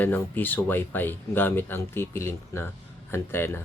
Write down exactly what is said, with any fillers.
ng piso wifi gamit ang T P-Link na antena.